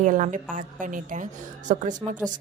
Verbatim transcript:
எல்லாமே பேக் பண்ணிட்டேன். So Christmas